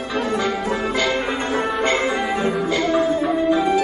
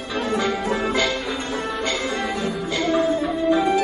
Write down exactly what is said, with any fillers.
(no speech)